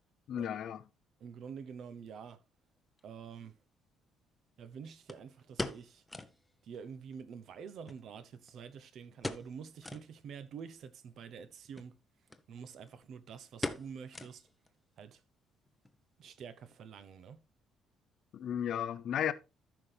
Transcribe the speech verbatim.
Ja, ja. Im Grunde genommen, ja. Ähm, ja, wünsche ich dir einfach, dass ich dir irgendwie mit einem weiseren Rat hier zur Seite stehen kann. Aber du musst dich wirklich mehr durchsetzen bei der Erziehung. Du musst einfach nur das, was du möchtest, halt stärker verlangen, ne? Ja, naja.